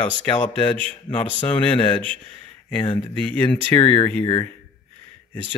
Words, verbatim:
got a scalloped edge, not a sewn in edge, and the interior here is just